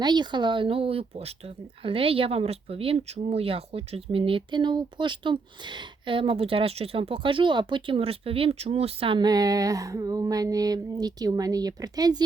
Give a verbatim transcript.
Вона їхала новою поштою, але я вам розповім, чому я хочу змінити нову пошту. Мабуть, зараз щось вам покажу, а потім розповім, чому саме у мене, які у мене є претензії.